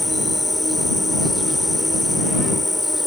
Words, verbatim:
(no speech)